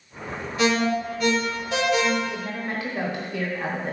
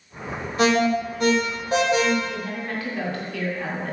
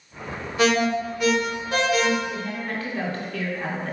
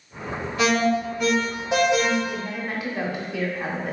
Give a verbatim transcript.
Yeah, I had to go to Fear Padel